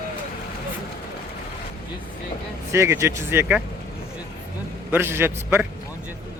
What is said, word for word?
sakkiz yetti bir yuz yetmish bir